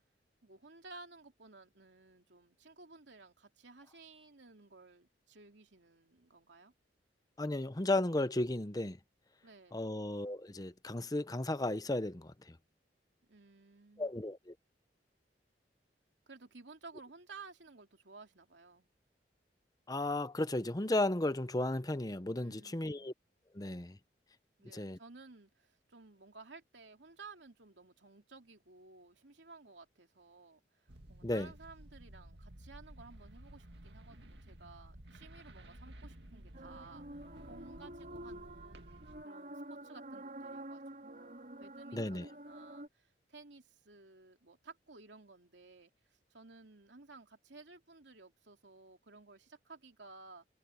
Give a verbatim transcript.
뭐 혼자 하는 것보다는 좀 친구분들이랑 같이 하시는 걸 즐기시는 건가요? 아니요, 아니요. 혼자 하는 걸 즐기는데 네. 어 이제 강스 강사가 있어야 되는 것 같아요. 음. 네. 그래도 기본적으로 혼자 하시는 걸 더 좋아하시나 봐요. 아 그렇죠. 이제 혼자 하는 걸 좀 좋아하는 편이에요. 뭐든지 취미 음. 네. 네. 이제 저는 좀 뭔가 할 때 혼자 하면 좀 너무 정적이고 심심한 것 같아서 뭔가 다른 네. 사람들이랑 같이 하는 걸 한번 해 보고 싶긴 하거든요. 제가 취미로 뭔가 삼고 싶은 게 다 몸 가지고 하는 그런 스포츠 같은 것들이어 가지고 네네. 배드민턴이나 테니스 뭐 탁구 이런 건데 저는 항상 같이 해줄 분들이 없어서 그런 걸 시작하기가